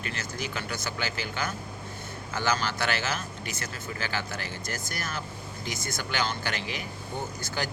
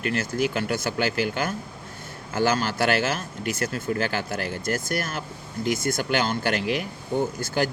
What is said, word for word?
Continuously control supply fail का alarm आता रहेगा, डीसीएस में फीडबैक आता रहेगा। जैसे आप डीसी सप्लाई ऑन करेंगे वो इसका